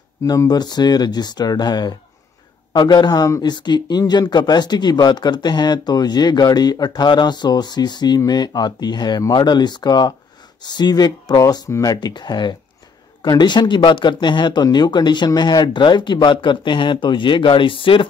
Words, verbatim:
Number से registered है। अगर हम इसकी इंजन कैपेसिटी की बात करते हैं तो ये गाड़ी अठारह सौ सीसी में आती है। मॉडल इसका सिविक प्रोस्मैटिक है। कंडीशन की बात करते हैं तो न्यू कंडीशन में है। ड्राइव की बात करते हैं तो ये गाड़ी सिर्फ